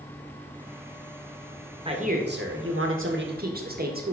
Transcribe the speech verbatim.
I hear, sir, you wanted somebody to teach the state school.